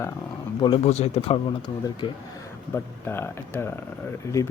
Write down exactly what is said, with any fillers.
বলে বোঝাইতে পারবো না তোমাদেরকে, বাট একটা রিভিউ